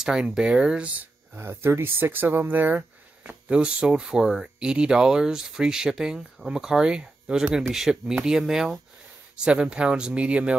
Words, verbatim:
Stein Bears, uh, thirty-six of them there. Those sold for eighty dollars, free shipping on Mercari. Those are going to be shipped medium mail. Seven pounds medium mail